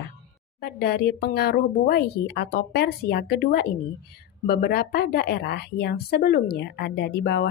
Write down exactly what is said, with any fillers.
Dari pengaruh Buwayhi atau Persia kedua ini, beberapa daerah yang sebelumnya ada di bawah